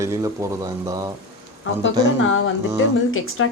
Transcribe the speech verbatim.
வெளியில் போகிறதா இருந்தால் அந்த டைம் நான் வந்துட்டு மில்க் எக்ஸ்ட்ரா